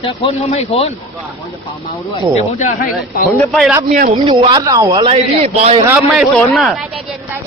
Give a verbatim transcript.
จะค้นเขาไม่ค้นผมจะเป่าเมาด้วยเดี๋ยวผมจะให้เขาเป่าผมจะไปรับเมียผมอยู่วัดเอาอะไรที่ปล่อยครับไม่สนน่ะ